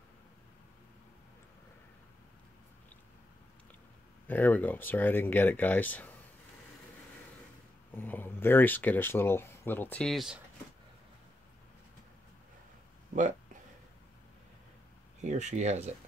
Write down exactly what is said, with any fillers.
There we go. Sorry I didn't get it, guys. Oh, very skittish little little tease. But he or she has it.